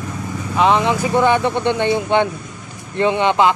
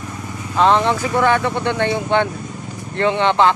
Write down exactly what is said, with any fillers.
Ang, ang sigurado ko doon na yung, yung uh,